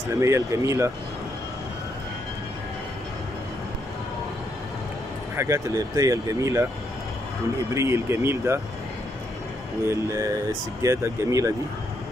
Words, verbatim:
الإسلامية الجميلة، حاجات القبطية الجميلة والإبري الجميل ده والسجادة الجميلة دي.